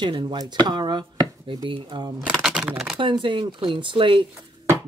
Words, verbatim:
and white Tara. Maybe, um, you know, cleansing, clean slate,